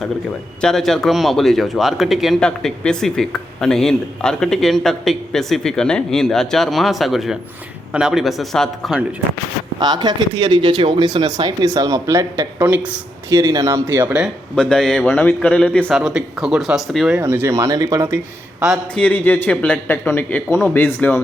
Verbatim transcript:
સાગર કહેવાય. ચારે ચાર ક્રમમાં બોલી જાઉં છું. આર્કટિક, એન્ટાર્કટિક, પેસિફિક અને હિન્દ. આર્કટિક, એન્ટાર્કટિક, પેસિફિક અને હિન્દ આ ચાર મહાસાગર છે અને આપણી પાસે સાત ખંડ છે. આ આખી આખી થિયરી જે છે ઓગણીસો ને સાહીઠની સાલમાં પ્લેટ ટેક્ટોનિક્સ થિયરીના નામથી આપણે બધાએ વર્ણવિત કરેલી હતી સાર્વત્રિક ખગોળશાસ્ત્રીઓએ અને જે માનેલી પણ હતી. આ થિયરી જે છે પ્લેટ ટેક્ટોનિક એ કોનો બેઝ લેવામાં